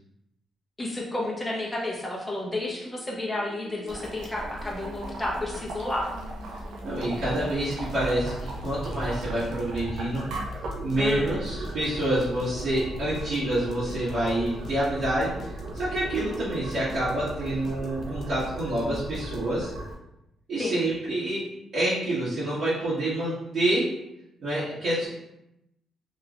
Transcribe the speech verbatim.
Isso ficou muito na minha cabeça. Ela falou: "Desde que você virar líder, você tem que acabar não optar por se isolar". Não, e cada vez que parece que quanto mais você vai progredindo, menos pessoas você antigas você vai ter amizade. Só que é aquilo também, você acaba tendo um contato com novas pessoas e Sim. sempre é aquilo, você não vai poder manter, não é, que é